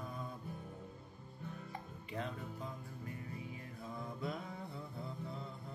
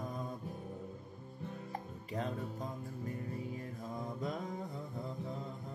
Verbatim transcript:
Look out upon the myriad harbor.